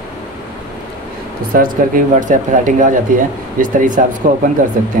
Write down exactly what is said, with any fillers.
तो सर्च करके भी व्हाट्सएप सेटिंग आ जाती है। इस तरीके से आप इसको ओपन कर सकते हैं।